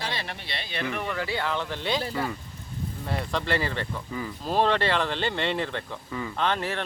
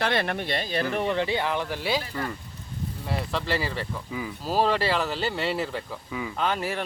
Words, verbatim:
ಒಟ್ಟಾರೆ ನಮಗೆ ಎರಡೂವರೆ ಅಡಿ ಆಳದಲ್ಲಿ ಸಬ್ಲೈನ್ ಇರಬೇಕು, ಮೂರು ಅಡಿ ಆಳದಲ್ಲಿ ಮೇನ್ ಇರಬೇಕು. ಆ ನೀರನ್ನು